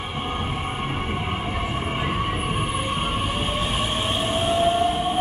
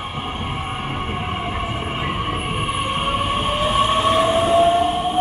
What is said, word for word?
(no speech)